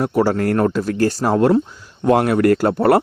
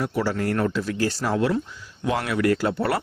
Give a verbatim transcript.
உடனே நோட்டிஃபிகேஷனாக வரும். வாங்க வீடியோக்குள்ள போகலாம்.